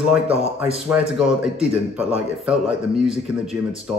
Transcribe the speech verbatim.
Like that, I swear to God, it didn't, but like it felt like the music in the gym had stopped.